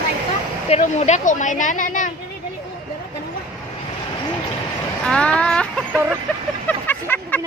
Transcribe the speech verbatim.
Pero muda ko, may nana na. Ah.